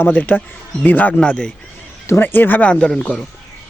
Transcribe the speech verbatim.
আমাদেরটা বিভাগ না দেয়, তোমরা এভাবে আন্দোলন করো।